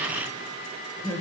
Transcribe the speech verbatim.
(no speech)